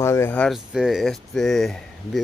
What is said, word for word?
Vamos a dejarse este video.